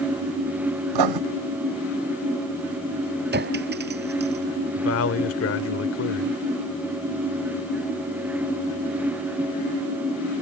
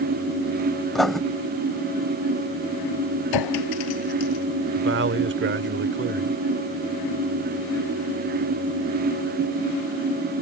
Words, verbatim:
Valley is gradually clearing.